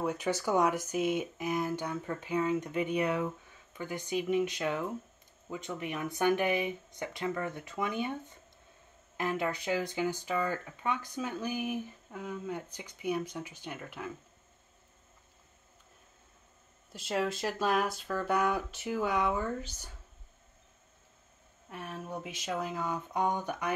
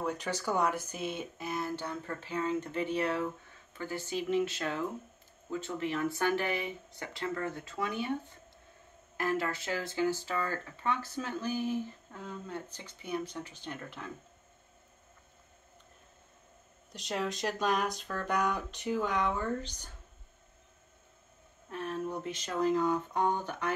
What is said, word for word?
with Triskel Odyssey, and I'm preparing the video for this evening show, which will be on Sunday, September the twentieth, and our show is going to start approximately um, at six p m Central Standard Time. The show should last for about two hours, and we'll be showing off all the items